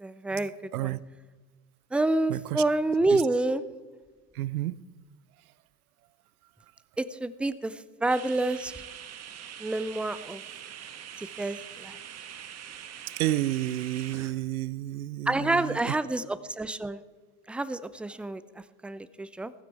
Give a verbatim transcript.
A very good All right. one. Um, My question for is, me, mm-hmm. it would be the fabulous memoir of Tife's life. I have I have this obsession. I have this obsession with African literature.